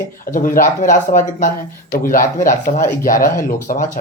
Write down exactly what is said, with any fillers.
अच्छा गुजरात में राज्यसभा कितना है? तो गुजरात में राज्यसभा ग्यारह है, लोकसभा